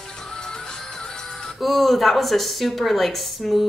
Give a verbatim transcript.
Ooh, that was a super like smooth